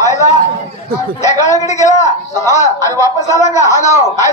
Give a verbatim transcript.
आयला त्या गावाकडे गेला आणि वापस आला का? हा नाव